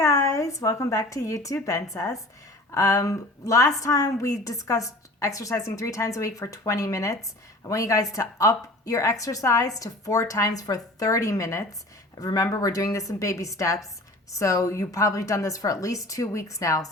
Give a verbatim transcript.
Guys, welcome back to YouTube Bencess. Um, last time we discussed exercising three times a week for twenty minutes. I want you guys to up your exercise to four times for thirty minutes. Remember, we're doing this in baby steps, so you've probably done this for at least two weeks now.